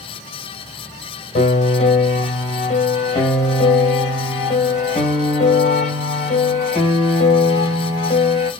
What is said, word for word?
(no speech)